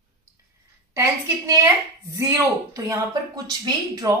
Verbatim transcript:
Tense कितने हैं? Zero, तो यहां पर कुछ भी ड्रॉ